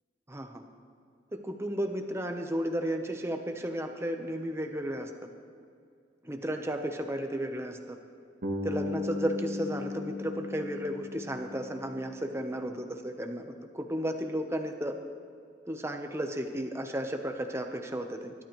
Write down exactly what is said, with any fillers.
हां, हां. तर कुटुंब, मित्र आणि जोडीदार यांच्याशी अपेक्षा बी आपल्या नेहमी वेगवेगळ्या असतात. मित्रांच्या अपेक्षा पाहिल्या तर वेगळ्या असतात. त्या लग्नाचा जर किस्सा झाला, तर मित्र पण काही वेगळ्या गोष्टी सांगत असन, आम्ही असं करणार होतो, तसं करणार होतो. कुटुंबातील लोकांनी तर तू सांगितलंच आहे, की अशा-अशा प्रकारच्या अपेक्षा होत्या त्यांच्या.